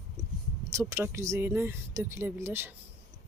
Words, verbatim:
toprak yüzeyine dökülebilir.